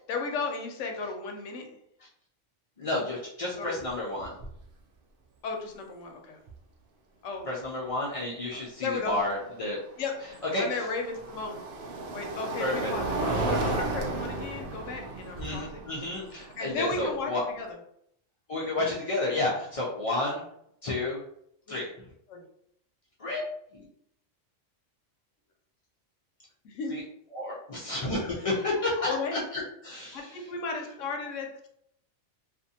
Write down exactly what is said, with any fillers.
There we go. And you said go to one minute? No, just, just press number one. Oh, just number one. Okay. Oh. Press number one, and you should see the go. bar. The... Yep. Okay. I'm at Ravens Promote. Wait, okay. Perfect. I'm press one again, go back, and I'm mm-hmm. mm-hmm. Okay, and then we so can watch one, it together. We can watch it together, yeah. So one, two, three. See, or... oh, wait. I think we might have started at